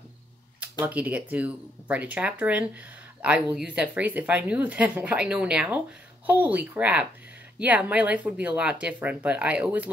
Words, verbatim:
lucky to get to write a chapter in. I will use that phrase. If I knew then what I know now, holy crap. Yeah, my life would be a lot different, but I always look